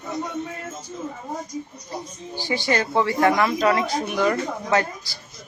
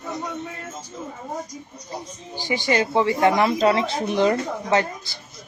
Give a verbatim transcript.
শেষের কবিতার নামটা অনেক সুন্দর, বাট